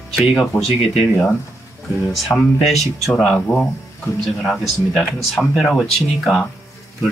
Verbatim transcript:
저희가 보시게 되면 그 삼 배 식초라고 검색을 하겠습니다. 그래서 삼 배라고 치니까